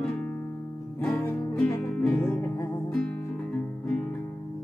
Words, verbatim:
(no speech)